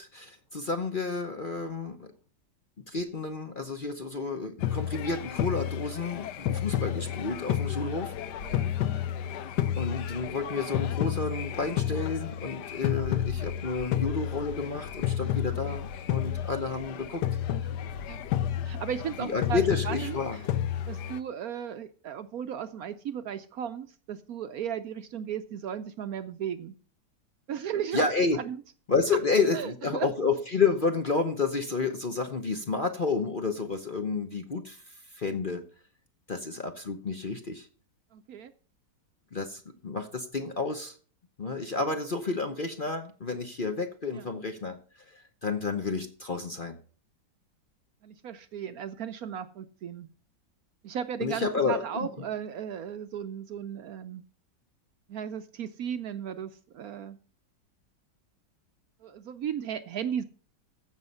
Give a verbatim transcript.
zusammengetretenen, also hier so, so komprimierten Cola-Dosen Fußball gespielt auf dem Schulhof. Und dann wollten wir so einen großen Bein stellen und äh, ich habe eine Judo-Rolle gemacht und stand wieder da und alle haben geguckt. Aber ich finde es auch total spannend, dass du, äh, obwohl du aus dem I T-Bereich kommst, dass du eher in die Richtung gehst, die sollen sich mal mehr bewegen. Das finde ich ja, ey, spannend. Weißt du, ey, auch, auch viele würden glauben, dass ich so, so Sachen wie Smart Home oder sowas irgendwie gut fände. Das ist absolut nicht richtig. Okay. Das macht das Ding aus. Ich arbeite so viel am Rechner, wenn ich hier weg bin ja. vom Rechner, dann, dann will ich draußen sein. Kann ich verstehen, also kann ich schon nachvollziehen. Ich habe ja den ganzen Tag aber, auch äh, so ein, so ein ähm, wie heißt das, T C nennen wir das, äh, so, so wie ein Handy